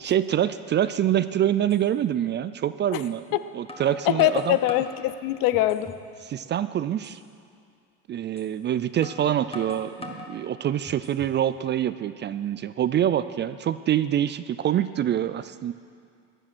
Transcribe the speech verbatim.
Şey Truck, Truck Simulator oyunlarını görmedin mi ya? Çok var bunlar. O Truck Simulator evet, adam evet, evet, kesinlikle gördüm. Sistem kurmuş. Ee, böyle vites falan atıyor. Otobüs şoförü roleplay yapıyor kendince. Hobiye bak ya. Çok de- değişik, komik duruyor aslında.